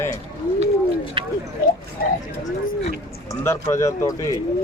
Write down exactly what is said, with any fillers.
అందరు ప్రజలతోటి